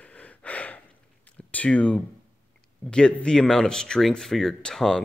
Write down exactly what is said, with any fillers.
to get the amount of strength for your tongue